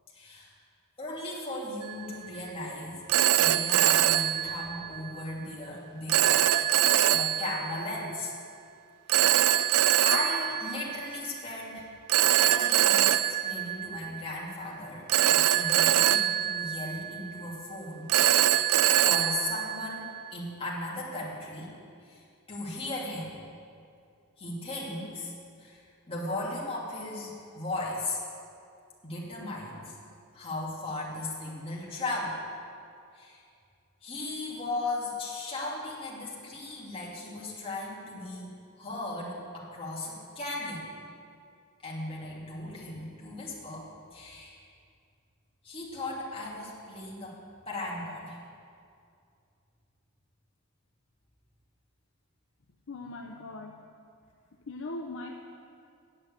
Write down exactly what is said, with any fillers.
only for you to realize there's a thumb over there behind the camera lens. I literally spent twenty minutes explaining to my grandfather to yell into a phone for someone in another country to hear him. He thinks the volume of his voice determines how far the signal travels. He was shouting at the screen like he was trying to be heard across a canyon. And when I told him to whisper, he thought I was playing a prank on him. Oh my god. You know, my